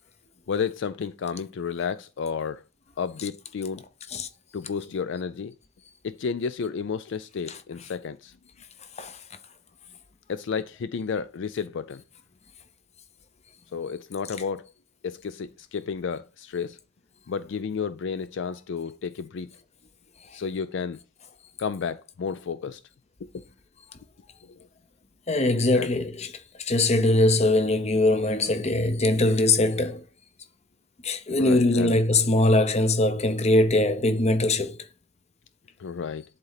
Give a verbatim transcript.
Whether it's something calming to relax or upbeat tune to boost your energy, it changes your emotional state in seconds. It's like hitting the reset button. So it's not about esca- escaping the stress, but giving your brain a chance to take a breath so you can come back more focused. Yeah, exactly. St- Stress reduces when you give your mindset a gentle reset. When you're Right. using And like a small actions uh, can create a big mental shift. right.